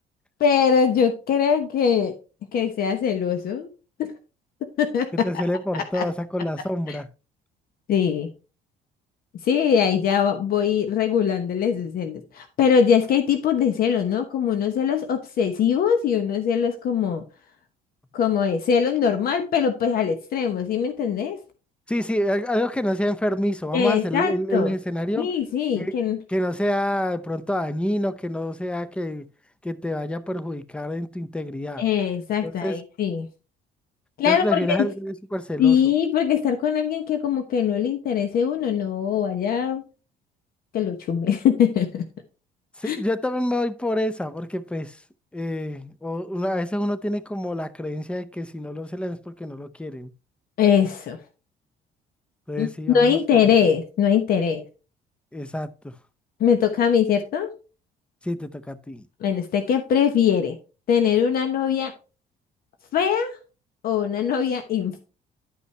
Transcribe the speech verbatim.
pero yo creo que, que sea celoso. Que te cele por todo, o sea, con la sombra. Sí, sí, ahí ya voy regulándole sus celos. Pero ya es que hay tipos de celos, ¿no? Como unos celos obsesivos y unos celos como, como de celos normal, pero pues al extremo, ¿sí me entendés? Sí, sí, al- algo que no sea enfermizo. Vamos a hacer el, el Exacto. escenario Sí, sí, que, que, que no sea de pronto dañino, que no sea que, que te vaya a perjudicar en tu integridad. exacto, Entonces, ahí sí. entonces Claro, prefieres a porque alguien súper celoso. sí, porque estar con alguien que como que no le interese a uno, no, vaya, que lo chume. Sí, yo también me voy por esa, porque pues eh, o- una- a veces uno tiene como la creencia de que si no lo celan es porque no lo quieren. Eso. Entonces sí, No hay vámonos por esa. interés, no hay interés. Exacto. Me toca a mí, ¿cierto? Sí, te toca a ti. Bueno, ¿usted qué prefiere? ¿Tener una novia fea o una novia infame?